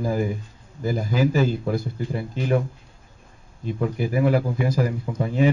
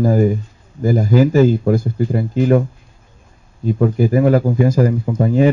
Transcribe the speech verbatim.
De, de la gente, y por eso estoy tranquilo y porque tengo la confianza de mis compañeros.